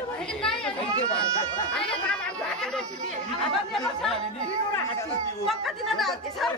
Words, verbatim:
Pagka din na natin,